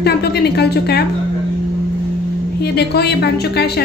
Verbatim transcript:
आप लोग के निकल चुका है। अब ये देखो ये बन चुका है।